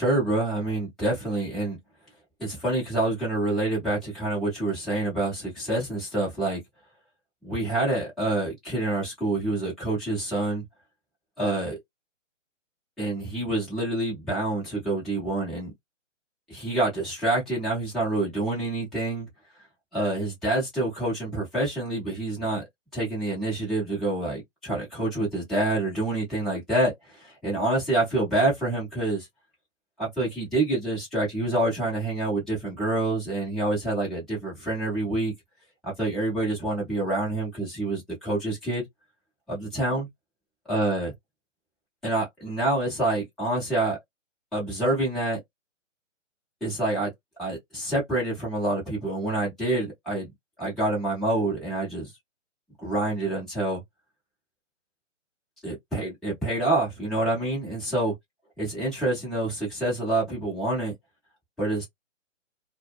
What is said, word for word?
Sure, bro. I mean, definitely. And it's funny because I was gonna relate it back to kind of what you were saying about success and stuff. Like, we had a, a kid in our school. He was a coach's son, uh, and he was literally bound to go D one, and he got distracted. Now he's not really doing anything. Uh, his dad's still coaching professionally, but he's not taking the initiative to go like try to coach with his dad or do anything like that. And honestly, I feel bad for him because I feel like he did get distracted. He was always trying to hang out with different girls, and he always had like a different friend every week. I feel like everybody just wanted to be around him because he was the coach's kid of the town. Uh, and I now it's like honestly, I observing that it's like I I separated from a lot of people, and when I did, I I got in my mode and I just grinded until it paid it paid off. You know what I mean? And so it's interesting though, success. A lot of people want it, but it's